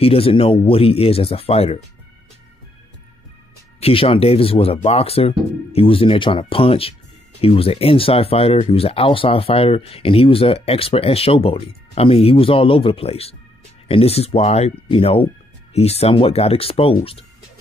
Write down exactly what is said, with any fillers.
He doesn't know what he is as a fighter. Keyshawn Davis was a boxer. He was in there trying to punch. He was an inside fighter. He was an outside fighter. And he was an expert at showboating. I mean, he was all over the place. And this is why, you know, he somewhat got exposed.